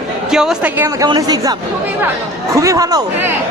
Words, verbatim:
কি অবস্থা, কেমন হয়েছে এক্সাম? খুবই ভালো। খুবই ভালো?